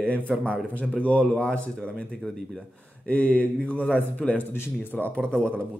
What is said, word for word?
è infermabile, fa sempre gol o assist, è veramente incredibile. E Nico Gonzalez più lestro di sinistro, a porta vuota la butta.